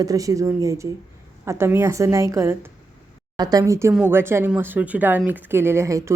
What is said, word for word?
एकत्र शिजवून घ्यायची. आता मी असं नाही करत. आता मी इथे मुगाची आणि मसूरची डाळ मिक्स केलेली आहे.